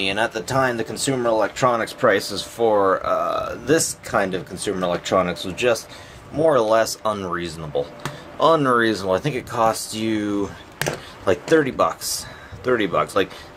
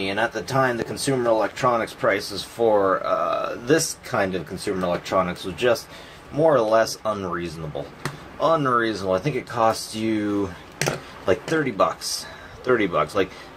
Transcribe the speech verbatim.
And at the time, the consumer electronics prices for uh, this kind of consumer electronics was just more or less unreasonable. Unreasonable. I think it cost you like thirty bucks. thirty bucks. Like,